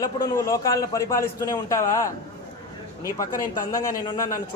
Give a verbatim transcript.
ఎల్లప్పుడూ నువ్వు లోకాలను పరిపాలిస్తూనే ఉంటావా? నీ పక్కన ఇంత అందంగా నేనున్నా నన్ను